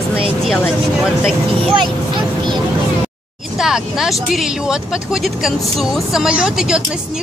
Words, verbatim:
делать вот такие. Итак, наш перелет подходит к концу. Самолет идет на снег.